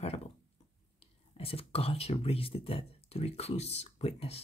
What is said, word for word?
parable. As if God should raise the dead, the recluse witness